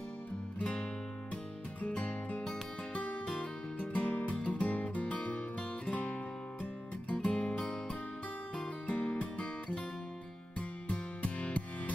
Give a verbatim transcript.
(no speech)